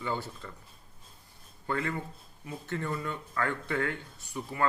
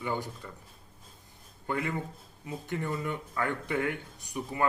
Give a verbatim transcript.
जाऊ शकतात. पहिले मुख्य निवडणूक आयुक्त हे सुकुमार